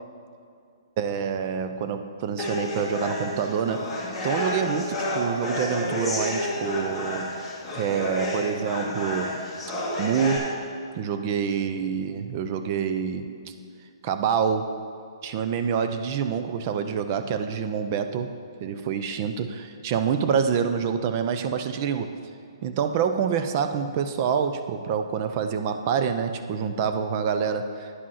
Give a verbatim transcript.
É, quando eu transicionei pra jogar no computador, né? Então eu joguei muito, tipo, jogo de aventura online, tipo, é, por exemplo, Mu, joguei, eu joguei Cabal, tinha um M M O de Digimon que eu gostava de jogar, que era o Digimon Battle, ele foi extinto, tinha muito brasileiro no jogo também, mas tinha bastante gringo. Então pra eu conversar com o pessoal, tipo, pra eu, quando eu fazia uma party, né, tipo, juntava com a galera